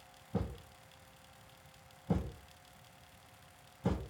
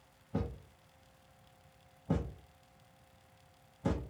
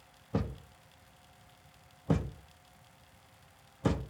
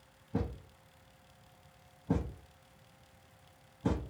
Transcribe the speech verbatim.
(no speech)